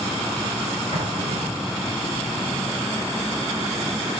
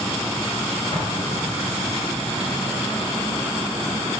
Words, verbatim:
(no speech)